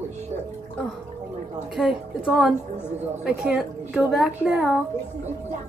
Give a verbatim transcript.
Oh, okay, it's on. I can't go back now.